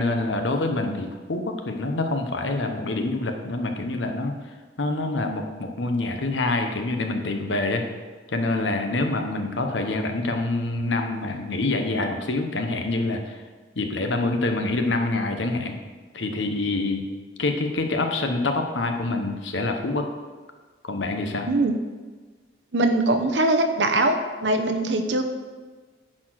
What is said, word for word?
Nên là đối với mình thì Phú Quốc thì nó nó không phải là một địa điểm du lịch nữa, mà, kiểu như là, nó nó nó là một một ngôi nhà thứ hai, kiểu như, để mình tìm về á. Cho nên là nếu mà mình có thời gian rảnh trong năm mà nghỉ dài dài một xíu, chẳng hạn như là dịp lễ ba mươi tháng tư mà nghỉ được năm ngày chẳng hạn, thì thì cái cái cái cái option top of mind của mình sẽ là Phú Quốc. Còn bạn thì sao? Ừm, mình cũng khá là thích đảo, mà mình thì chưa